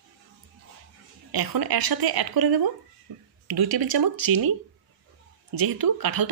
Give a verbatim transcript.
এখন এর সাথে অ্যাড করে দেব দুই টেবিল চামচ চিনি। যেহেতু কাঁঠালটা